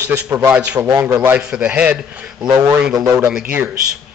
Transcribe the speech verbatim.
This provides for longer life for the head, lowering the load on the gears.